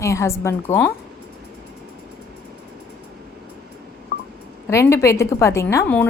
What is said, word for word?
என் ஹஸ்பண்ட்க்கும். ரெண்டு பேர்த்துக்கு பார்த்திங்கன்னா மூணு